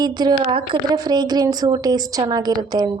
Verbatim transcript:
ಇದ್ರ ಹಾಕಿದ್ರೆ ಫ್ರೇಗ್ರೆನ್ಸು ಟೇಸ್ಟ್ ಚೆನ್ನಾಗಿರುತ್ತೆ ಅಂತ